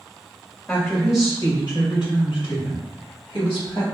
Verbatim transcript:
After his speech, I returned to him. He was peppered